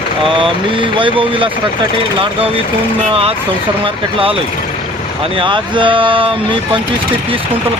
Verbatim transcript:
मी वैभव विलास रक्काटे लाडगाव इथून आज संसार मार्केटला आलो आहे आणि आज मी पंचवीस ते तीस क्विंटल